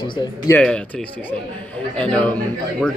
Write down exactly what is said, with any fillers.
Tuesday? Yeah, yeah, yeah, today's Tuesday. And um, we're